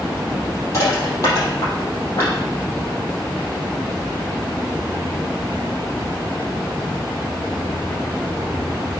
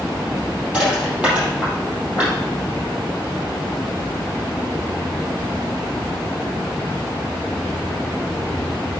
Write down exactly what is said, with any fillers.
(no speech)